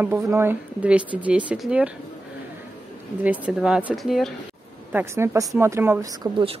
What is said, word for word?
Обувной двести десять лир, двести двадцать лир. Так, мы посмотрим обувь с каблучком.